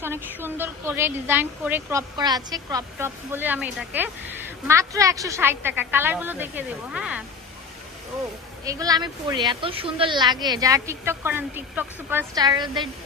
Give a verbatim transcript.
অনেক সুন্দর করে ডিজাইন করে ক্রপ করা আছে, ক্রপ টপ বলে আমি এটাকে। মাত্র একশো ষাট টাকা। কালারগুলো দেখিয়ে দেবো। হ্যাঁ, ও এগুলো আমি পরি, এত সুন্দর লাগে। যারা টিকটক করেন, টিকটক সুপারস্টারদের